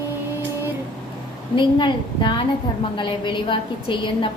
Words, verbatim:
നിങ്ങൾ ദാനധർമ്മങ്ങളെ വെളിവാക്കി ചെയ്യുന്ന